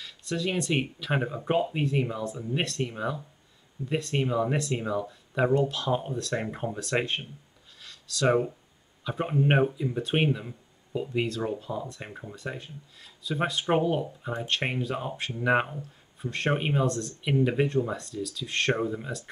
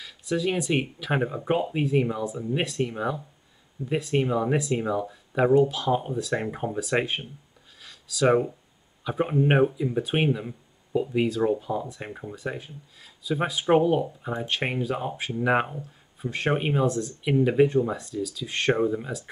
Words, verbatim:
So as you can see, kind of, I've got these emails, and this email, this email, and this email, they're all part of the same conversation. So I've got a note in between them, but these are all part of the same conversation. So if I scroll up and I change that option now from show emails as individual messages to show them as